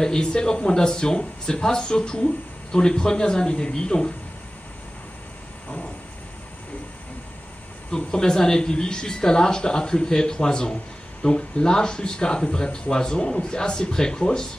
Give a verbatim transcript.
Et cette augmentation se passe surtout dans les premières années de vie. Donc, donc premières années de vie jusqu'à l'âge d'à peu près trois ans. Donc l'âge jusqu'à à peu près trois ans, donc c'est assez précoce.